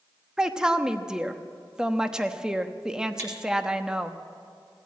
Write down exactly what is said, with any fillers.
Pray tell me, dear, though much I fear The answer sad I know.